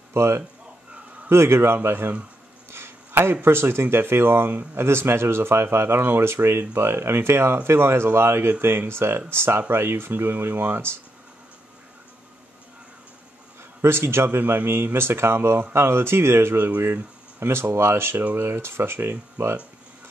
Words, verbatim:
but really good round by him. I personally think that Fei Long, at this matchup, was a five five. I don't know what it's rated, but I mean, Fei Long, Fei Long has a lot of good things that stop Ryu from doing what he wants. Risky jump in by me, missed a combo. I don't know, the T V there is really weird. I miss a lot of shit over there, it's frustrating, but